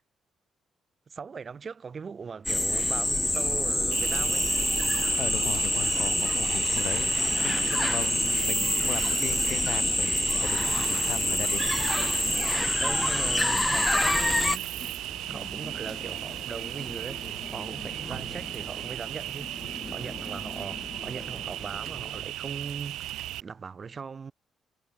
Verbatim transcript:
sáu bảy năm trước có cái vụ mà kiểu báo bị sâu ở Việt Nam ấy. Ờ đúng rồi, đúng rồi, có có một vụ như đấy. Nhưng mà mình không làm cái cái màn phải phải đến thăm người ta đến. Đâu nhưng mà họ cũng gọi là kiểu họ đồng mình rồi đấy, họ cũng phải van trách thì họ mới dám nhận chứ. Họ nhận mà họ họ nhận họ quảng bá mà họ lại không đảm bảo được cho